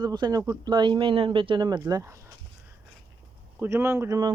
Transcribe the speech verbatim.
Bu sene kurtluğa yemeyle beceremediler. Kocaman kocaman